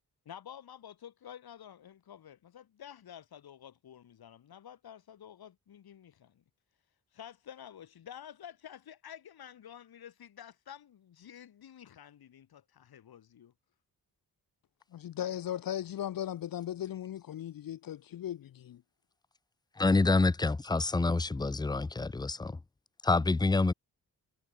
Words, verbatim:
نه با من با تو کاری ندارم امکاور، مثلا ده درصد اوقات قور میزنم، نود درصد اوقات میگیم میخندیم. خسته نباشی. در اصل چسبی اگه من گان میرسید دستم جدی میخندیدین تا ته بازیو. همچین ده هزار ته جیبم دارم بدم بد ولمون میکنی دیگه، تا چی بهت بگیم. نانی دمت گرم، خسته نباشی، بازی ران کردی واسم. تبریک میگم.